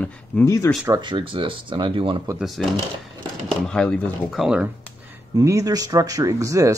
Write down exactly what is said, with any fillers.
Neither structure exists, and I do want to put this in, in some highly visible color. Neither structure exists